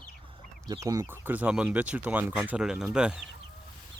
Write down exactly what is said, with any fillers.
이제 봄 그래서 한번 며칠 동안 관찰을 했는데